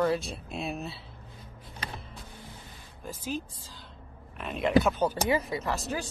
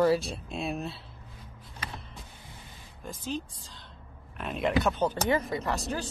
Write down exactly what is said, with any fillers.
storage in the seats. And you got a cup holder here for your passengers.